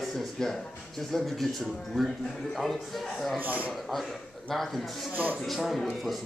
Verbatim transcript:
Since gap, just let me get to the. I, I, I, I, now I can start to triangle for some.